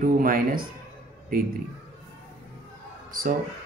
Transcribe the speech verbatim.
two minus T three. So